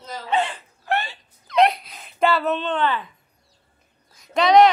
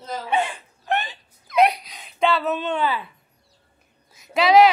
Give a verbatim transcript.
Não. Tá, vamos lá. Galera.